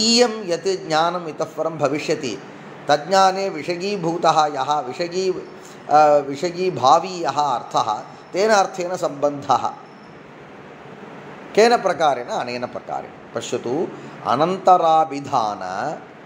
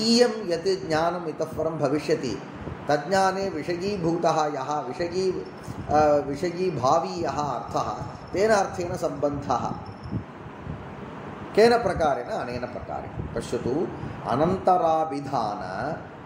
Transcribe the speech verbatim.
इयं यत् ज्ञानम् इतः परं भविष्यति तज्ज्ञाने विषयीभूतः यः विषयी विषयीभावी यः अर्थः तेन अर्थेन सम्बन्धः केन प्रकारेण अनेन प्रकारेण पश्यतु अनन्तराभिधान